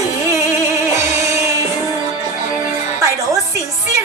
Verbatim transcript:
带着信息